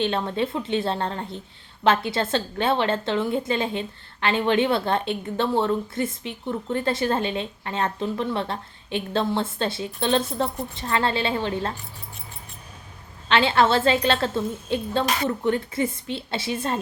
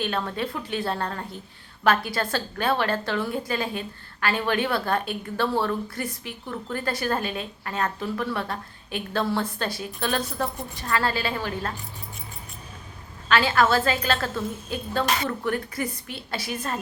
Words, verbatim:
तेलामध्ये फुटली जाणार नाही। बाकीच्या सगळ्या वड्या तळून घेतलेल्या आहेत आणि वडी बघा एकदम वरून क्रिस्पी कुरकुरीत अशी झालेली आहे आणि आतून पण बघा एकदम मस्त अशी, कलरसुद्धा खूप छान आलेला आहे वडीला। आणि आवाज ऐकला का तुम्ही, एकदम कुरकुरीत क्रिस्पी अशी झाली।